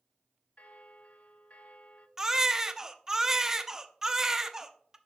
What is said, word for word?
(no speech)